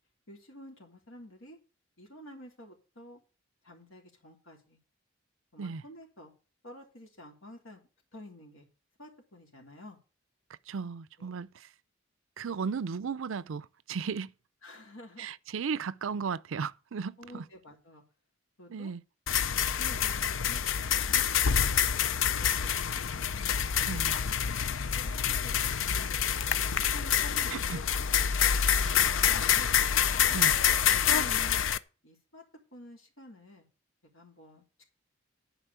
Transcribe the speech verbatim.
요즘은 정말 사람들이 일어나면서부터 잠자기 전까지 정말 네. 손에서 떨어뜨리지 않고 항상 붙어 있는 게 스마트폰이잖아요. 그쵸. 어. 정말 그 어느 누구보다도 제일 제일 가까운 것 같아요 어 스마트폰. 네 맞아요. 저도 네. 아침에 일어나면 네. 스마트폰을 보고 하루 살림을 시작하거든요. 네. 어 이 스마트폰 시간을 제가 한번 측